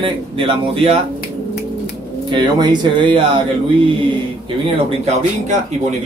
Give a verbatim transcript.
de la modía que yo me hice de ella, que Luis, que viene de los brinca brinca y Bonnie